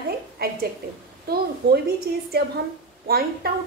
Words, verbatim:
है एडजेक्टिव। तो कोई भी चीज़ जब हम पॉइंट आउट